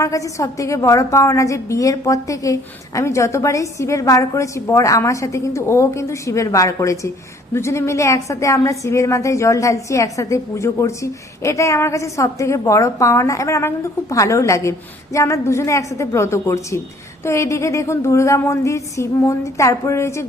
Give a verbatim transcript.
আমার কাছে সব থেকে বড় পাওনা যে বিয়ের পর থেকে আমি যতবারই শিবের বার করেছি, বর আমার সাথে কিন্তু ও কিন্তু শিবের বার করেছে। দুজনে মিলে একসাথে আমরা শিবের মাথায় জল ঢালছি, একসাথে পুজো করছি, এটাই আমার কাছে সব থেকে বড় পাওনা। এবার আমার কিন্তু খুব ভালোও লাগে যে আমরা দুজনে একসাথে ব্রত করছি। তো এইদিকে দেখুন দুর্গা মন্দির, শিব মন্দির, তারপরে রয়েছে